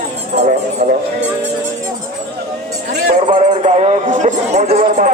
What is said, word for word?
hello hello দরবারের গায়ক